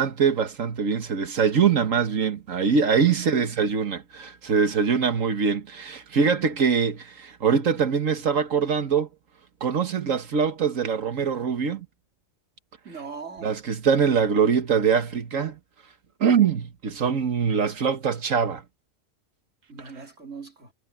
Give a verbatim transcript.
Bastante, bastante bien, se desayuna más bien, ahí, ahí se desayuna, se desayuna muy bien. Fíjate que ahorita también me estaba acordando, ¿conoces las flautas de la Romero Rubio? No, Las que están en la Glorieta de África, que son las flautas Chava. no las conozco.